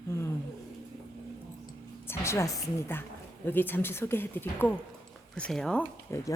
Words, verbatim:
음, 잠시 왔습니다. 여기 잠시 소개해드리고 보세요. 여기